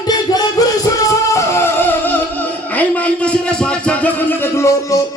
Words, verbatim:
ঘরে ঘরে শোনো আইমান বসিরে বাচ্চা যখন দেখলো